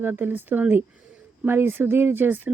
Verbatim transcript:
తెలుస్తోంది. మరి సుధీర్ చేస్తున్న